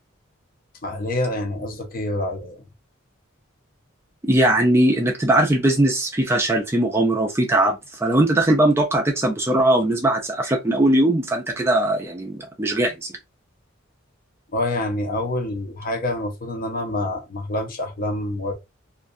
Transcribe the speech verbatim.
عقلية يعني قصدك ايه بالعقلية؟ يعني انك تبقى عارف البيزنس فيه فشل، فيه مغامره وفيه تعب. فلو انت داخل بقى متوقع تكسب بسرعه والنسبه هتسقف لك من اول يوم، فانت كده يعني مش جاهز يعني. اه يعني أول حاجة المفروض إن أنا ما ما أحلمش أحلام